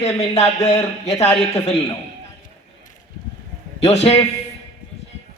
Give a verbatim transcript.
የሚናገር የታሪክ ክፍል ነው። ዮሴፍ